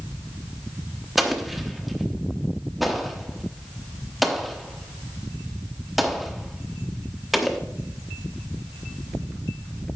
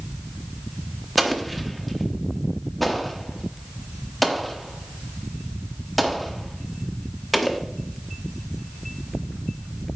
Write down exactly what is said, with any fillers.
(no speech)